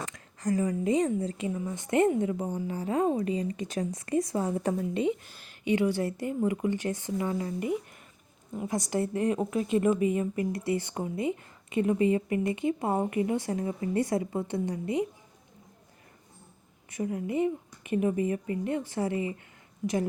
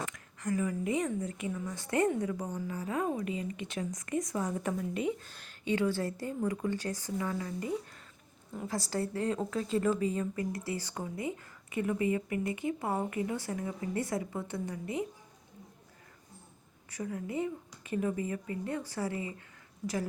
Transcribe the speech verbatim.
Hello అండి, అందరికీ నమస్తే. అందరూ బాగున్నారా? ఓడియన్ కిచెన్స్కి స్వాగతం అండి. ఈరోజైతే మురుకులు చేస్తున్నానండి. ఫస్ట్ అయితే ఒక కిలో బియ్యం పిండి తీసుకోండి. కిలో బియ్యం పిండికి పావు కిలో శనగపిండి సరిపోతుందండి. చూడండి, కిలో బియ్యం పిండి ఒకసారి జల్